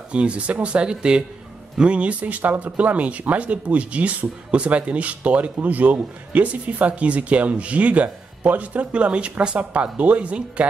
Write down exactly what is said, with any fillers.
quinze, você consegue ter. No início você instala tranquilamente, mas depois disso você vai tendo histórico no jogo. E esse FIFA quinze, que é um giga, pode tranquilamente passar para dois em casa.